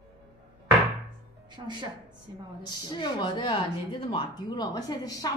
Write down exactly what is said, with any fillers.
上市，先把我的是我的，人家都忘丢了，我现在啥。